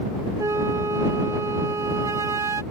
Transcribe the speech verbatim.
(no speech)